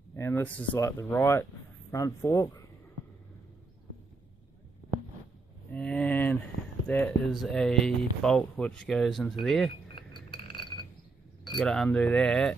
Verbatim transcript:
And this is like the right front fork, and that is a bolt which goes into there. You've got to undo that